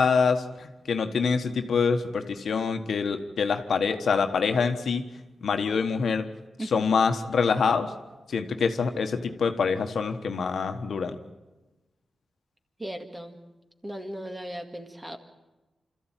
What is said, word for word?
que no tienen ese tipo de superstición, que, el- que las pare- o sea, la pareja en sí, marido y mujer, son más relajados. Siento que esas- ese tipo de parejas son los que más duran. Cierto. No, no lo había pensado.